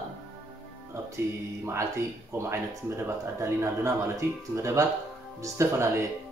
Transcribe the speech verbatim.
أبتي معلتي كم عينة مدبات أدالينا لنا مالتي مدبات بستفعل عليه